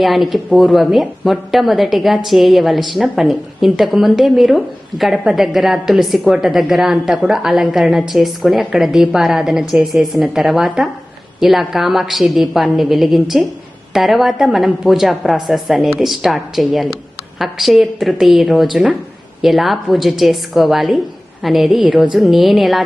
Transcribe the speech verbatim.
సమయానికి పూర్వమే మొట్టమొదటిగా చేయవలసిన పని. ఇంతకు ముందే మీరు గడప దగ్గర, తులసి కోట దగ్గర అంతా కూడా అలంకరణ చేసుకుని అక్కడ దీపారాధన చేసేసిన తర్వాత ఇలా కామాక్షి దీపాన్ని వెలిగించి తర్వాత మనం పూజా ప్రాసెస్ అనేది స్టార్ట్ చేయాలి. అక్షయ తృతీయ రోజున ఎలా పూజ చేసుకోవాలి అనేది ఈరోజు నేను ఎలా